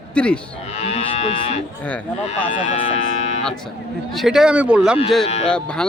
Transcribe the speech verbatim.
তিরিশ তিরিশ কইছি হ্যাঁ, আচ্ছা সেটাই আমি বললাম যে ভাঙা